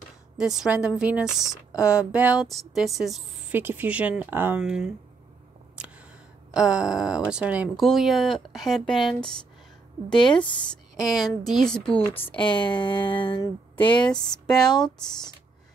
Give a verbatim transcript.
this random Venus uh, belt. This is Freaky Fusion, um, uh, what's her name, Gulia headbands. This and these boots and this belt